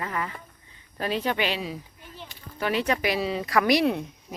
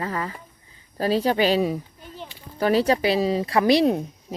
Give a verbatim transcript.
นะคะตัวนี้จะเป็นตัวนี้จะเป็นขมิ้น